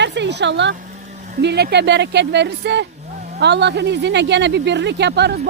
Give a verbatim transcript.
İnşallah millete bereket verirse Allah'ın izniyle gene bir birlik yaparız.